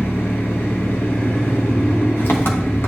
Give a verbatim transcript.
(no speech)